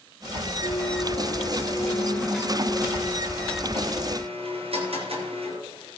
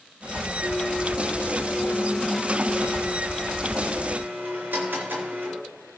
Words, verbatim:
(no speech)